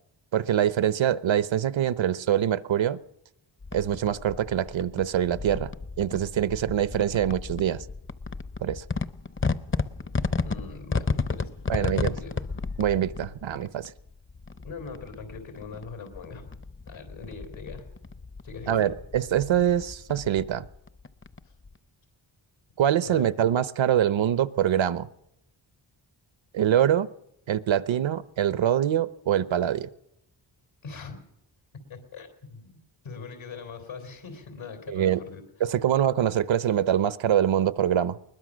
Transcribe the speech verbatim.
porque la diferencia, la distancia que hay entre el Sol y Mercurio es mucho más corta que la que hay entre el Sol y la Tierra. Y entonces tiene que ser una diferencia de muchos días. Por eso. Mm, bueno, Miguel, sí. Voy invicto. Nada, muy fácil. No, no, pero tranquilo que tengo una hoja en manga. A ver, diga, diga. Sigue, A ver, esta, esta es facilita. ¿Cuál es el metal más caro del mundo por gramo? ¿El oro, el platino, el rodio o el paladio? Se supone que será más fácil. Nada, que no, Miguel, por Dios. ¿usted cómo no va a conocer cuál es el metal más caro del mundo por gramo?